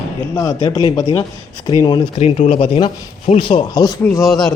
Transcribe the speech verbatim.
எல்லா தேட்டர்லையும் பார்த்தீங்கன்னா ஸ்க்ரீன் ஒன்று ஸ்க்ரீன் டூவில் பார்த்தீங்கன்னா ஃபுல் ஷோ ஹவுஸ்ஃபுல் ஷோ தான்